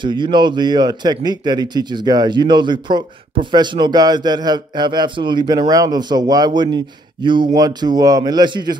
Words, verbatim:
to. You know the uh, technique that he teaches guys. You know the pro professional guys that have, have absolutely been around him. So why wouldn't you want to, um, unless you just